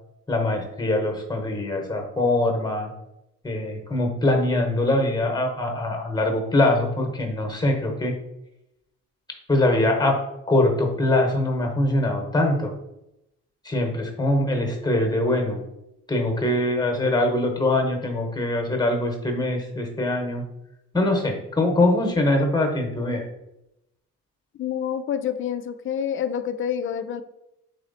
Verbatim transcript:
la maestría los conseguí de esa forma, eh, como planeando la vida a, a- a largo plazo, porque no sé, creo que pues la vida a corto plazo no me ha funcionado tanto. Siempre es como el estrés de, bueno, tengo que hacer algo el otro año, tengo que hacer algo este mes, este año. No, no sé, ¿cómo, cómo funciona eso para ti en tu vida? No, pues yo pienso que es lo que te digo, de verdad,